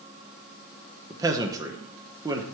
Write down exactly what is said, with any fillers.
the peasantry, who in